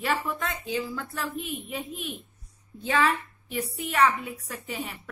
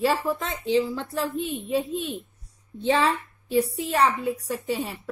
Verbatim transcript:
यह होता है एव मतलब ही, यही, या इससे आप लिख सकते हैं